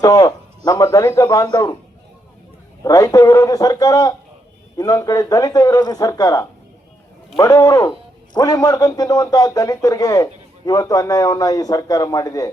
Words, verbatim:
ನಮ್ಮ ದಲಿತ ಬಾಂಧವರು ರೈತ ವಿರೋಧಿ ಸರ್ಕಾರ, ಇನ್ನೊಂದು ಕಡೆ ದಲಿತ ವಿರೋಧಿ ಸರ್ಕಾರ. ಬಡವರು ಕೂಲಿ ಮಾಡ್ಕೊಂಡು ತಿನ್ನುವಂತಹ ದಲಿತರಿಗೆ ಇವತ್ತು ಅನ್ಯಾಯವನ್ನ ಈ ಸರ್ಕಾರ ಮಾಡಿದೆ.